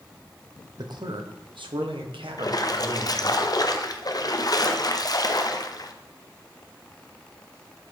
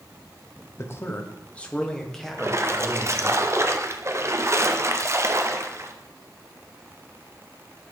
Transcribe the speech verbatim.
The clerk, swirling a cap around